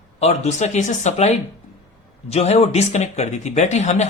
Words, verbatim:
और दूसरा केस है सप्लाई जो है वो डिस्कनेक्ट कर दी थी। बैटरी हमने